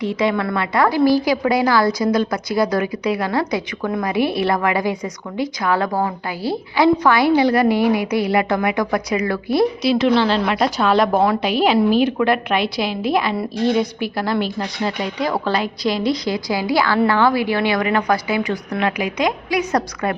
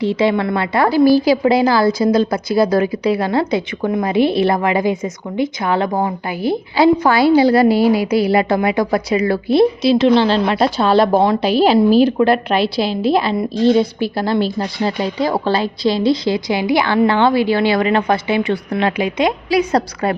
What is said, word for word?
Tea time అనమాట. మరి మీకు ఎప్పుడైనా అలచందలు పచ్చిగా దొరికితే గన తెచ్చుకుని మరి ఇలా వడ వేసేసుకోండి, చాలా బాగుంటాయి. అండ్ ఫైనల్ గా నేనైతే ఇలా టొమాటో పచ్చడిలోకి తింటున్నాను అనమాట, చాలా బాగుంటాయి. అండ్ మీరు కూడా ట్రై చేయండి. అండ్ ఈ రెసిపీ కన్నా మీకు నచ్చినట్లయితే ఒక లైక్ చేయండి, షేర్ చేయండి. అండ్ నా వీడియోని ఎవరైనా ఫస్ట్ టైం చూస్తున్నట్లయితే ప్లీజ్ సబ్స్క్రైబ్.